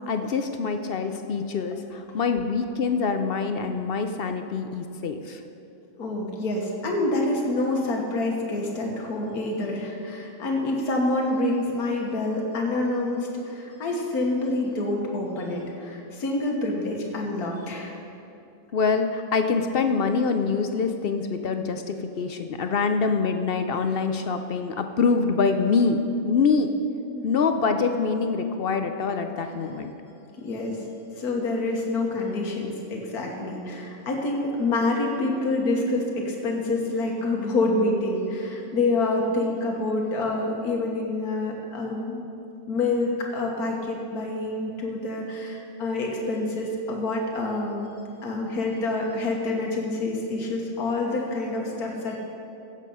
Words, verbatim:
adjust my child's features. My weekends are mine and my sanity is safe. Oh, yes, and there is no surprise guest at home either. And if someone rings my bell unannounced, I simply don't open it. Single privilege unlocked. Well, I can spend money on useless things without justification. A random midnight online shopping approved by me. Me. No budget meaning required at all at that moment. Yes, so there is no conditions exactly. I think married people discuss expenses like a board meeting. They uh, think about uh, even in uh, um, milk uh, packet buying to the uh, expenses, uh, what um, uh, health uh, health emergencies issues, all the kind of stuff that